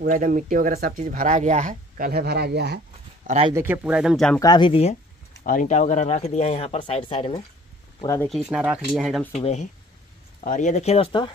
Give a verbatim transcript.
पूरा एकदम मिट्टी वगैरह सब चीज़ भरा गया है, कल है भरा गया है। और आज देखिए पूरा एकदम जमका भी दिए और ईंटा वगैरह रख दिए हैं यहाँ पर साइड साइड में, पूरा देखिए इतना रख लिए हैं एकदम सुबह ही। और ये देखिए दोस्तों